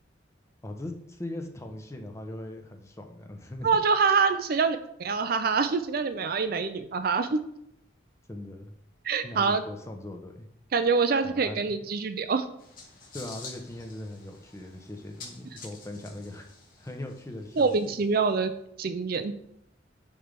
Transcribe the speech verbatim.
哦，只是是因为是同性的话，就会很爽这样子。那就哈哈，谁叫你不要哈哈？谁叫你们要一男一女哈哈？真的，好，送作对。感觉我下次可以跟你继续聊。对啊，那个经验真的很有趣，谢谢你跟我分享那个很有趣的莫名其妙的经验。